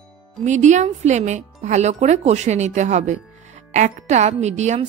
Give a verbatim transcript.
Medium ফ্লেমে ভালো করে কষে নিতে হবে। একটা মিডিয়াম